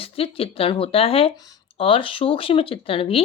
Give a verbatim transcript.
विस्तृत चित्रण होता है और सूक्ष्म चित्रण भी